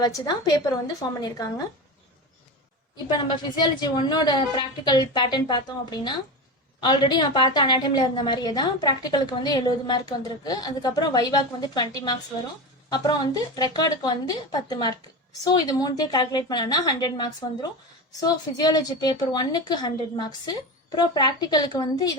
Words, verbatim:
வச்சு தான் பேப்பர் வந்து ஃபார்ம் பண்ணியிருக்காங்க. இப்போ நம்ம ஃபிசியாலஜி ஒன்னோட ப்ராக்டிக்கல் பேட்டர்ன் பார்த்தோம் அப்படின்னா ஆல்ரெடி நான் பார்த்த அனாட்டமியில் இருந்த மாதிரியே தான். ப்ராக்டிக்கலுக்கு வந்து எழுபது மார்க் வந்திருக்கு. அதுக்கப்புறம் வைவாக்கு வந்து டுவெண்ட்டி மார்க்ஸ் வரும். அப்புறம் வந்து ரெக்கார்டுக்கு வந்து பத்து மார்க். ஸோ இது மூணுத்தையும் கால்குலேட் பண்ணோன்னா ஹண்ட்ரட் மார்க்ஸ் வந்துடும். ஸோ ஃபிசியாலஜி பேப்பர் ஒன்னுக்கு ஹண்ட்ரட் மார்க்ஸு. அப்புறம் ப்ராக்டிக்கலுக்கு வந்து